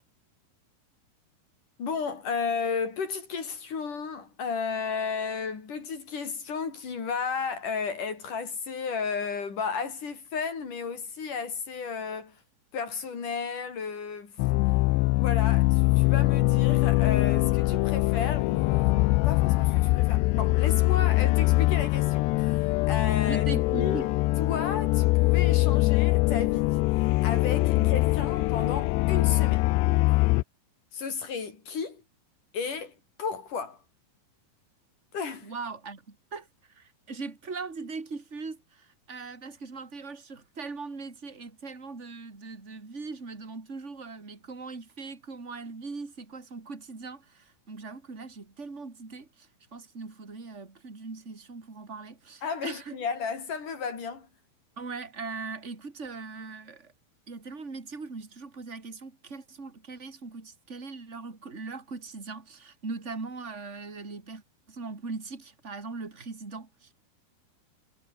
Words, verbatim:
Bon, euh, petite question, euh, petite question qui va euh, être assez, euh, bah, assez fun, mais aussi assez euh, personnelle. Euh, pff, voilà, tu, tu vas me dire euh, ce que tu préfères ou pas forcément ce que tu préfères. Bon, laisse-moi euh, t'expliquer la question. Je Euh, t'écoute. Si toi, tu pouvais échanger ta vie avec quelqu'un pendant une semaine, ce serait qui et pourquoi? Waouh. Alors, j'ai plein d'idées qui fusent euh, parce que je m'interroge sur tellement de métiers et tellement de, de, de vies. Je me demande toujours, euh, mais comment il fait, comment elle vit, c'est quoi son quotidien. Donc j'avoue que là, j'ai tellement d'idées. Je pense qu'il nous faudrait euh, plus d'une session pour en parler. Ah ben génial, ça me va bien. Ouais, euh, écoute, euh, il y a tellement de métiers où je me suis toujours posé la question, quels sont, quel est son quotidien, quel est leur, leur quotidien, notamment euh, les personnes en politique, par exemple le président.